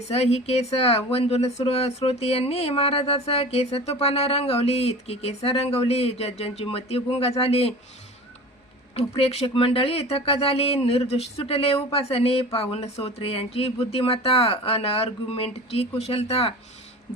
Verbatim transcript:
ही केस वंदून श्रोतियांनी महाराजाचा केस तुपानं रंगवली, इतकी केस रंगवली जज्जांची मती गुंगा झाली. प्रेक्षक मंडळी थक्का झाली, निर्दोष सुटले उपासने पाहून श्रोत्रियांची बुद्धिमत्ता अन आर्ग्युमेंटची कुशलता.